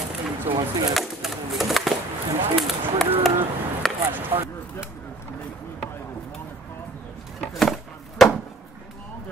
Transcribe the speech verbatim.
So I think I trigger slash target.